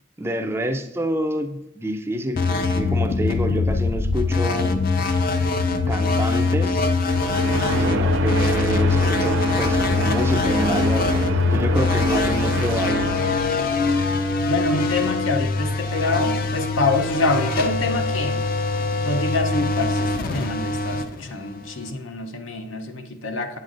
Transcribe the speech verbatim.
De resto, difícil, porque como te digo, yo casi no escucho cantantes, sino que escucho pues, música en la yo creo que más en otro hay. Bueno, un tema que ahorita esté pegado, pues Pavos, o sea, ahorita un tema que vos digas, uy, parce, este tema me está escuchando muchísimo, no se me, no se me quita de la,